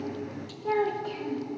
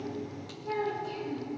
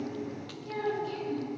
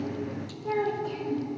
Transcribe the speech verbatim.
Skeleton.